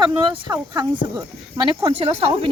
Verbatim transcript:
थाबनो सावखांजोबो माने खनसेल' सावो